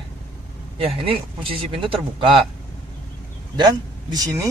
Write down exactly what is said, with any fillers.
Ya, ini posisi pintu terbuka. Dan di sini